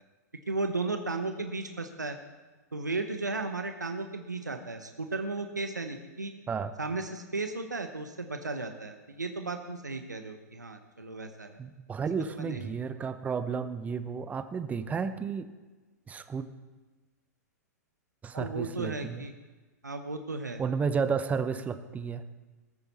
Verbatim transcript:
क्योंकि वो दोनों टांगों के बीच फंसता है। तो वेट जो है हमारे टांगों के बीच आता है, स्कूटर में वो केस है नहीं, क्योंकि हाँ। सामने से स्पेस होता है तो उससे बचा जाता है। तो ये तो बात तुम सही कह रहे हो कि हाँ चलो वैसा है, भाई उसका उसमें मैंने। गियर का प्रॉब्लम, ये वो आपने देखा है कि स्कूट हाँ वो सर्विस तो है लेती है, कि, हाँ वो तो है। उनमें ज़्यादा सर्विस लगती है।